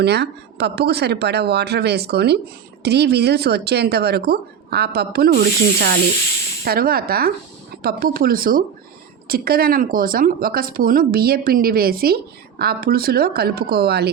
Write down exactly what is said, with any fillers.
పప్పుకు సరిపడా వాటర్ వేసుకొని త్రీ విజిల్స్ వచ్చేంత వరకు ఆ పప్పును ఉడికించాలి. తర్వాత పప్పు పులుసు చిక్కదనం కోసం ఒక స్పూను బియ్యపిండి వేసి ఆ పులుసులో కలుపుకోవాలి.